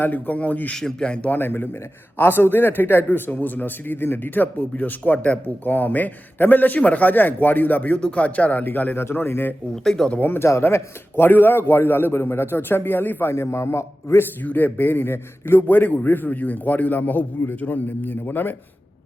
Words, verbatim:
လူကောင်းကောင်းကြီးရှင်ပြိုင်သွားနိုင်မယ်လို့မြင်တယ်အာဆိုသင်းနဲ့ထိတ်တိုက်တွေ့ဆုံဖို့ဆိုတော့စီးတီးသင်းနဲ့ဒီထက်ပိုပြီးတော့ squad တက်ပိုကောင်းအောင်မယ်ဒါပေမဲ့လက်ရှိမှာတစ်ခါကျရင် Guardiola ဘယုတ်ဒုက္ခကြတာလီကလည်းဒါကျွန်တော်အနေနဲ့ဟိုတိတ်တော်သဘောမကျတော့ဒါပေမဲ့ Guardiola က Guardiola လို့ပဲလို့မယ်ဒါကျွန်တော် Champion League Final မှာမှ risk ယူတဲ့ဘဲအနေနဲ့ဒီလိုပွဲတွေကို risk ယူရင် Guardiola မဟုတ်ဘူးလို့လည်းကျွန်တော်အနေနဲ့မြင်တယ်ပေါ့ဒါပေမဲ့